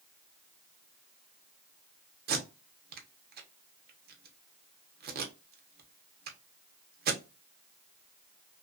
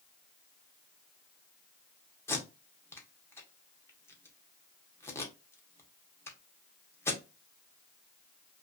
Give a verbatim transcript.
(no speech)